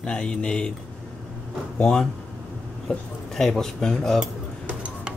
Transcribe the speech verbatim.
Now you need one tablespoon of